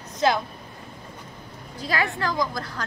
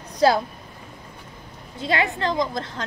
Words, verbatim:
So, do you guys know what would